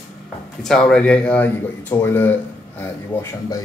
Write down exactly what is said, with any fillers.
your tail radiator, you've got your toilet, uh, your wash and basin.